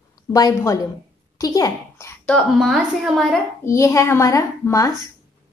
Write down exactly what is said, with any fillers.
By volume, ठीक है। तो मास है हमारा, ये है हमारा मास,